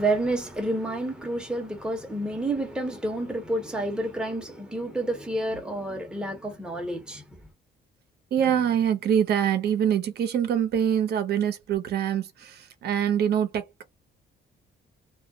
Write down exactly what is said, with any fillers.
Awareness remain crucial because many victims don't report cyber crimes due to the fear or lack of knowledge. Yeah, I agree that even education campaigns, awareness programs, and you know tech